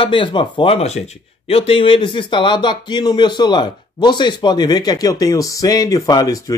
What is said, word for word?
Da mesma forma, gente, eu tenho eles instalados aqui no meu celular. Vocês podem ver que aqui eu tenho o Send File Studio